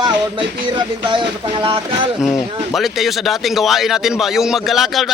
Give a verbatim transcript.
Pawod, may pira din tayo sa pangalakal. Hmm. Balik tayo sa dating gawain natin ba? Yung magkalakal